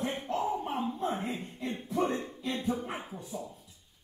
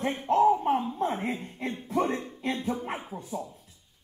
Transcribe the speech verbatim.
take all my money and put it into Microsoft.